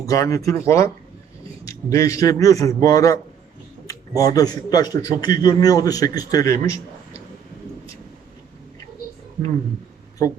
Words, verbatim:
garnitürü falan değiştirebiliyorsunuz. Bu ara bu arada sütlaç da çok iyi görünüyor. O da sekiz T L'ymiş. Hmm, çok